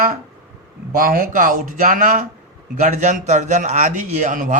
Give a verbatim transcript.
बाहों का उठ जाना, गर्जन तर्जन आदि ये अनुभाव